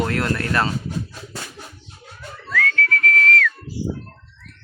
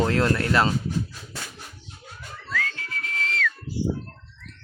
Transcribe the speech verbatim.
O yun, na ilang.